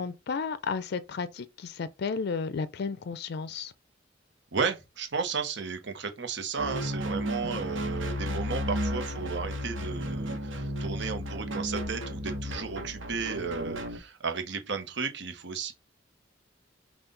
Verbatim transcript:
Pas à cette pratique qui s'appelle, heu, la pleine conscience. Ouais, je pense, hein, c'est concrètement, c'est ça, hein, c'est vraiment, heu, des moments parfois, faut arrêter de tourner en bourrique dans sa tête ou d'être toujours occupé, heu, à régler plein de trucs et il faut aussi